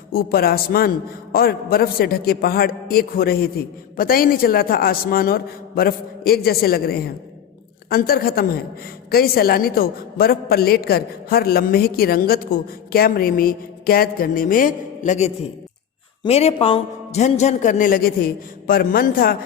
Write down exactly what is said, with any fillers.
ऊपर आसमान और बर्फ से ढके पहाड़ एक हो रहे थे। पता ही नहीं चल रहा था आसमान और बर्फ एक जैसे लग रहे हैं, अंतर खत्म है। कई सैलानी तो बर्फ पर लेटकर हर लम्हे की रंगत को कैमरे में कैद करने में लगे थे। मेरे पाँव झनझन करने लगे थे, पर मन था